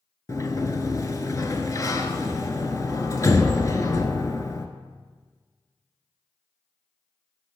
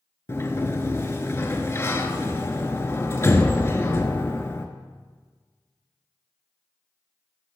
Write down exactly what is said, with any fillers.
(no speech)